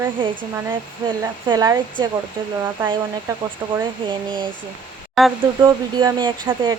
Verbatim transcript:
খেয়েছি, মানে ফেলা ফেলার ইচ্ছে করছিল না, তাই অনেকটা কষ্ট করে খেয়ে নিয়েছি। আর দুটো ভিডিও আমি একসাথে